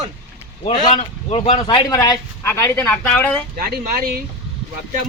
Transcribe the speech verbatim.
ઓળખવાનો ઓળખવાનો સાઈડમાં રાખ. આ ગાડી તને હાંકતા આવડે છે? ગાડી મારી વાપતા